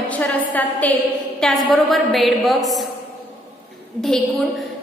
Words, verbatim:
मच्छर असतात ते, त्याचबरोबर बेड बग्स, ढेकूण,